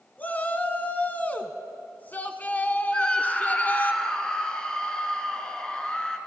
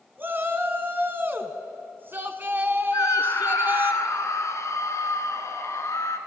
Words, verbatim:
Woo! Sophie Sugar!